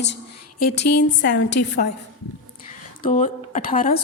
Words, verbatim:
eighteen seventy-five। तो अठारह